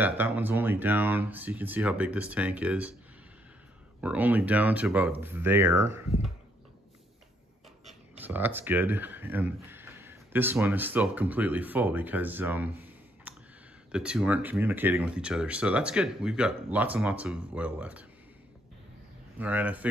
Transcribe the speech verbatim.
That, that one's only down, so you can see how big this tank is. We're only down to about there. So that's good. And this one is still completely full because um, the two aren't communicating with each other. So that's good. We've got lots and lots of oil left. All right, I think